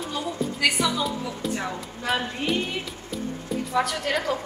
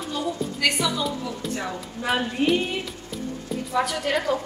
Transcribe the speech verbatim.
novo, nessa nova, tchau. Na ali, a gente face o diretor.